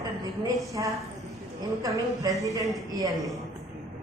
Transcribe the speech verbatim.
Jignesh Jha incoming president year में।